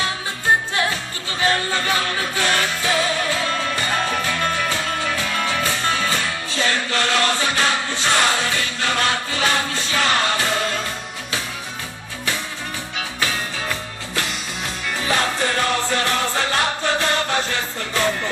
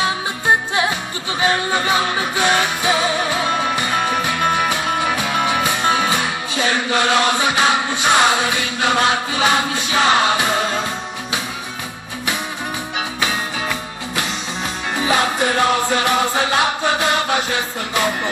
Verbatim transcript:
tutto bello come te. Scendo rosa cappucciata, vinna batti la misciata. Latte rosa, rosa, latte da facesse il coppo.